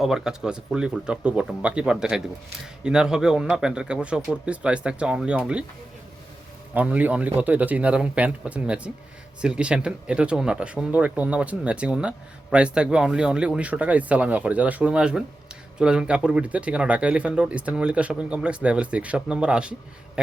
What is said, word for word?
Over কাজ করা আছে, fully full top to bottom. বাকি পার্ট দেখাই দেবো। ইনার হবে ওন্না, প্যান্টের কাপড় সহ ফোর পিস, প্রাইস থাকছে অনলি অনলি অনলি অনলি কত, এটা হচ্ছে ইনার এবং প্যান্ট পাচ্ছেন ম্যাচিং সিল্কি শ্যান্টেন, এটা হচ্ছে ওন্নাটা, সুন্দর একটা ওন্না পাচ্ছেন ম্যাচিং ওন্না, প্রাইস থাকবে অনলি অনলি উনিশশো টাকা ইসলামী অফারে। যারা শোরুমে আসবেন চলে আসবেন কাপড় বিটিতে, ঠিকানা Dhaka elephant road, eastern Mallika shopping complex, level six, shop number আশি।